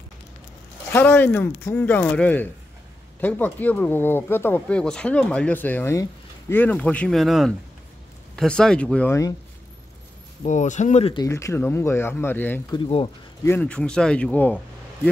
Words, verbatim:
살아있는 붕장어를 대급박 띄어불고 뼈다고 빼고 살만 말렸어요. 얘는 보시면은 대사이즈고요. 뭐 생물일 때 일 킬로그램 넘은 거예요, 한 마리에. 그리고 얘는 중사이즈고